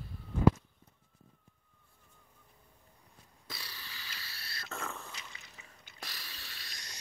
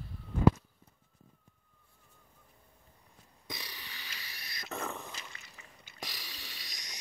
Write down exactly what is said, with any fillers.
(no speech)